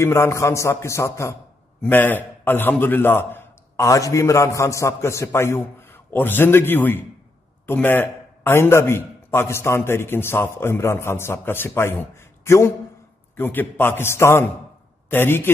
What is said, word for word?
इमरान खान साहब के साथ था। मैं अल्हम्दुलिल्लाह आज भी इमरान खान साहब का सिपाही हूं और जिंदगी हुई तो मैं आइंदा भी पाकिस्तान तहरीक इंसाफ और इमरान खान साहब का सिपाही हूं। क्यों? क्योंकि पाकिस्तान तहरीक